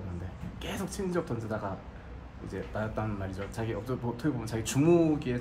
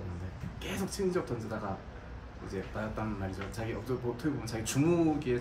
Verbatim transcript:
계속 치는 적 던지다가 이제 나였단 말이죠. 자기 어떻게 보면 자기 주무기에